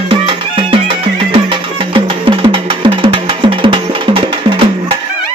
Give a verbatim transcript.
(no speech)